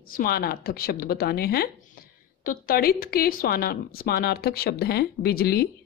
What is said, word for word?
समानार्थक शब्द बताने हैं। तो तड़ित के समानार्थक शब्द हैं बिजली,